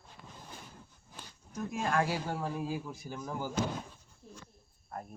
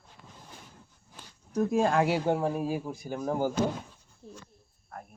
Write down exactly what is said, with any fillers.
তোকে আগে একবার মানে ইয়ে করছিলাম না বলতো আগে